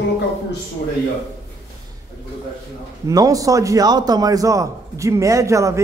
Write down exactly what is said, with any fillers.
Vou colocar o cursor aí, ó. Não só de alta, mas ó, de média ela veio.